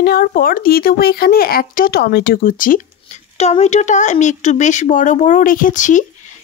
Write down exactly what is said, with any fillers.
নেওয়ার পর দিয়ে দেবো এখানে একটা টমেটো কুচি। টমেটোটা আমি একটু বেশ বড় বড় রেখেছি,